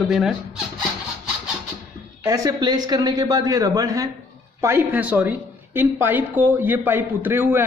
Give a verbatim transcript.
देना है। ऐसे प्लेस करने के बाद ये रबड़ है, पाइप है सॉरी, इन पाइप को, ये पाइप उतरे हुए